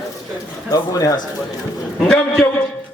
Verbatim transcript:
Nga mutya buti